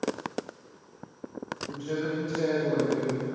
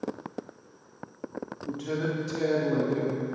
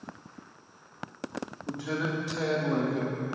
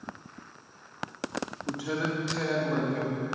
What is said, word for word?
Each other ten eleven.